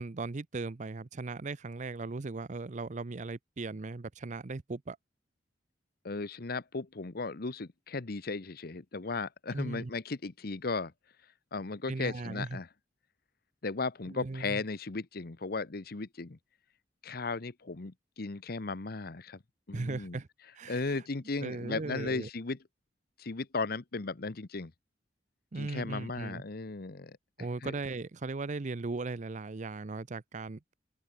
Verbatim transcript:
อืม ตอนที่เติมไปครับ ชนะได้ครั้งแรกเรารู้สึกว่า เออ เรา เรามีอะไรเปลี่ยนไหม? แบบชนะได้ปุ๊บอะ เออ ชนะปุ๊บ ผมก็รู้สึกแค่ดีใจเฉย ๆ แต่ว่า อืมา ม มาคิดอีกทีก็ อ้าว มันก็แคไม่น่่า ชนะอะ แต่ว่าผมก็แพ้อืม ในชีวิตจริง เพราะว่าในชีวิตจริง ข้าวนี่ผมกินแค่มาม่าอะครับ อืม เออ จริง ๆ แบบนั้นเลย เออ ชีวิต ชีวิตตอนนั้นเป็นแบบนั้นจริง ๆ อืกินแค่มาม่า ม เออ ๆ ๆ โอ้ ก็ได้ เขาเรียกว่าได้เรียนรู้อะไรหลาย ๆ อย่างเนาะ จากการ